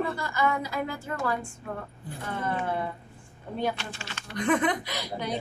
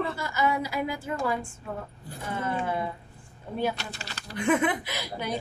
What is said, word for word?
Uh, I met her once po. Uh, umiyak na po ako.